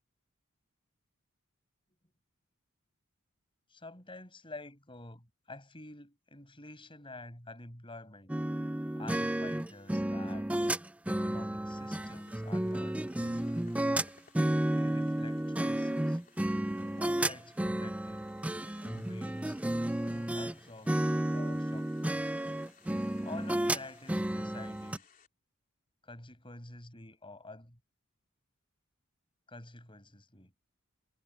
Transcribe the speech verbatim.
Sometimes, like, uh, I feel inflation and unemployment are reminders that economic systems are learning to reflect choices one man's perspective in ways times of uh, shocking. All of that is deciding consequently or unconsequently.